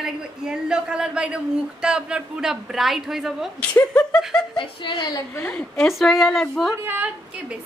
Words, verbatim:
লাগিব yellow colour বাইরে মুখটা আপনার পুরা ব্রাইট হয়ে যাব ঐশ্বরিয়া লাগবে না ঐশ্বরিয়া লাগবে কে